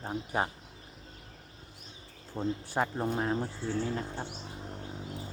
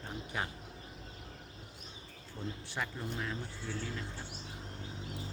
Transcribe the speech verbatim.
หลังจากฝนซัดลงมาเมื่อคืนนี้นะครับ